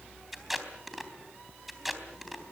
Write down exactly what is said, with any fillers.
(no speech)